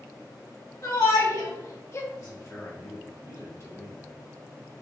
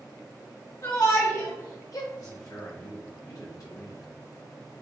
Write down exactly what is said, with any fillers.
How are you? It's unfair on you. You did it to me.